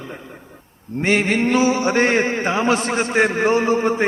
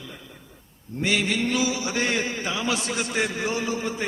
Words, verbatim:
ನೀವಿನ್ನೂ ಅದೇ ತಾಮಸಿಕತೆ ಲೋಲುಪತೆ